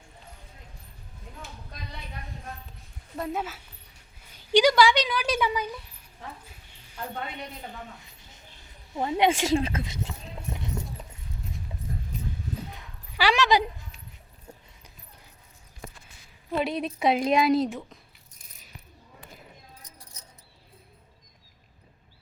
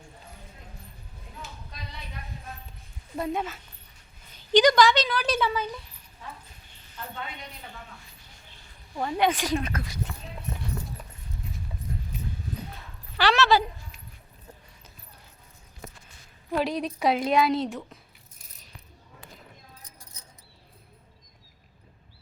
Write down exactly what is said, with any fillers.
ಬಂದಮ್ಮ. ಇದು ಬಾವಿ ನೋಡ್ಲಿಲ್ಲಮ್ಮ ಇಲ್ಲಿ. ಒಂದೇ ಒಂದ್ಸಲ ನೋಡ್ಕೊ ಬರ್ತೀನಿ ಅಮ್ಮ. ಬಂದು ನೋಡಿ, ಇದು ಕಲ್ಯಾಣಿದು.